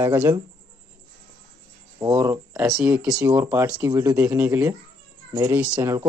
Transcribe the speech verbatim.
आएगा जल्द। और ऐसी किसी और पार्ट्स की वीडियो देखने के लिए मेरे इस चैनल को